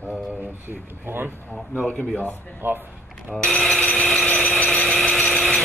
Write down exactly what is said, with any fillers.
Uh, let's see. On? On? No, it can be off. Off. Uh,